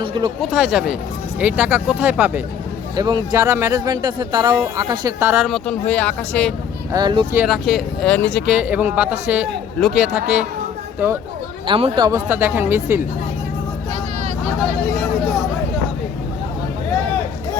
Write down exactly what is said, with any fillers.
মানুষগুলো কোথায় যাবে, এই টাকা কোথায় পাবে? এবং যারা ম্যানেজমেন্ট আছে তারাও আকাশের তারার মতন হয়ে আকাশে লুকিয়ে রাখে নিজেকে এবং বাতাসে লুকিয়ে থাকে। তো এমনটা অবস্থা দেখেন মিছিল।